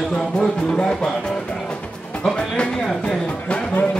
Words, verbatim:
Sọ bójú bá pàdàdà, ọmọ ẹlẹ́yìn àtẹ̀ ẹ̀ka lọ́la.